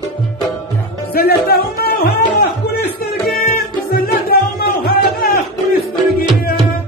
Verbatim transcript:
زلتهم